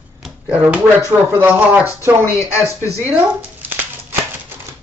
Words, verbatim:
Got a retro for the Hawks, Tony Esposito.